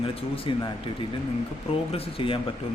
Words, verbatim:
നിങ്ങൾ ചൂസ് ചെയ്യുന്ന ആക്ടിവിറ്റിയിൽ നിങ്ങൾക്ക് പ്രോഗ്രസ് ചെയ്യാൻ പറ്റും.